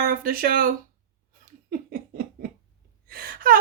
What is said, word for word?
of the show. How